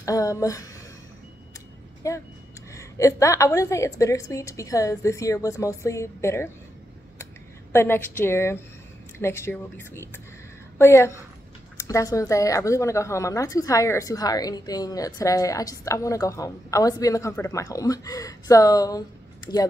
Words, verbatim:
Um, yeah, it's not, I wouldn't say it's bittersweet because this year was mostly bitter, but next year, next year will be sweet. But yeah, that's Wednesday. I really want to go home. I'm not too tired or too hot or anything today. I just, I want to go home. I want to be in the comfort of my home. So yeah,